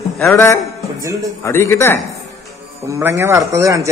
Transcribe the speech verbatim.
എവിടെ അവിടെ ഇരിക്കട്ടെ കുമ്പളങ്ങ വറുത്തത് കാണിച്ച